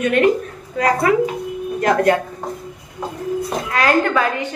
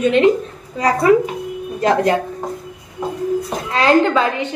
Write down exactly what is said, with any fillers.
দুজনেরই। তো এখন যাওয়া যাক। অ্যান্ড বাড়ি